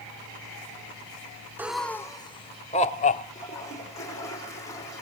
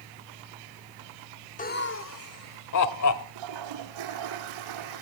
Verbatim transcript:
(no speech)